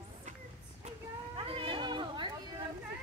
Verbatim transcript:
Hi. Hello. Are you okay?